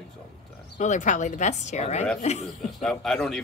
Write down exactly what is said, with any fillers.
all the time. Well, they're probably the best here, oh, right? They're absolutely the best. I, I don't even